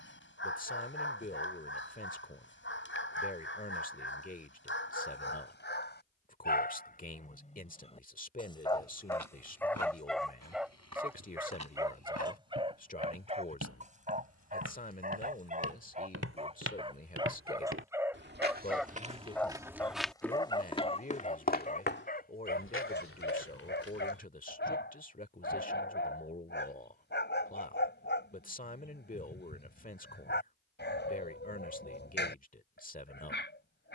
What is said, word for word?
but Simon and Bill were in a fence corner, very earnestly engaged at seven up. Of course, the game was instantly suspended as soon as they spied the old man, sixty or seventy yards off, striding towards them. Had Simon known this, he would certainly have escaped. But he did not. The old man reared his boy, or endeavored to do so according to the strictest requisitions of the moral law, plow. But Simon and Bill were in a fence corner, very earnestly engaged at seven up.